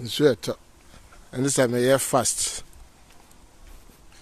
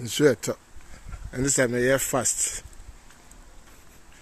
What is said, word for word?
nsuo ɛtɔ and this time ɛyɛ fast.